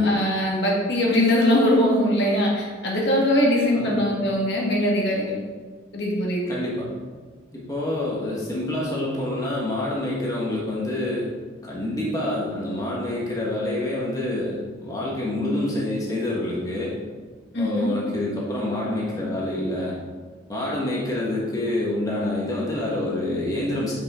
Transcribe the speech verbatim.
அ பக்தி அப்படின்றதெல்லாம் உருவாகும் இல்லையா? அதுக்காகவே டிசைன் பண்ணவங்க அவங்க மேலதிகாரிகள். புரியுது, புரியுது. கண்டிப்பா. இப்போ சிம்பிளா சொல்ல போணும்னா, மாடு மேய்க்கிறவங்களுக்கு வந்து கண்டிப்பா அந்த மாடு மேய்க்கிற வேலையவே வந்து வாழ்க்கை முழுதும் செய் செய்தவர்களுக்கு, "ஓ ம்ஹ்ம். உனக்கு இதுக்கப்புறம் மாடு மேய்க்கிற வேலை இல்ல. மாடு மேய்க்கிறதுக்கு உண்டான இத வந்து வேற ஒரு இயந்திரம்"